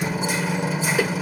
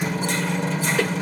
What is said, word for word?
(no speech)